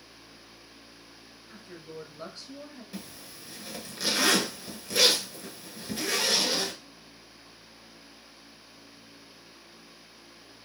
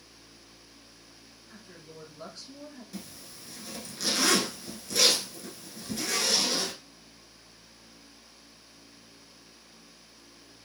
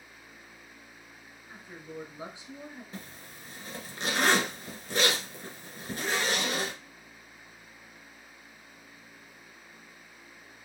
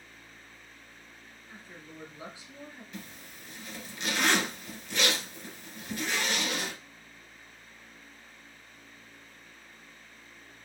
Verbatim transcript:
After Lord Luxmore had...